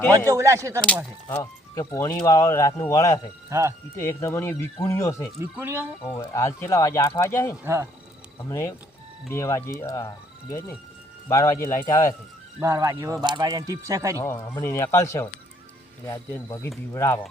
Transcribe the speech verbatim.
મોજો ઓલા ખેતરમાં છે હા કે પોણી વાળો રાતનું વળે છે હા ઈ તો એક નંબરની બીકુણીઓ છે બીકુણીઓ છે ઓય હાલ કેટલા વાગે આઠ વાગ્યા છે હા અમને બે વાગે બે નહીં બાર વાગે લાઈટ આવે છે બાર વાગે બાર વાગ્યાની ટીપ છે ખરી હા અમને નીકળશે એટલે આજે ભગી દીવડાવો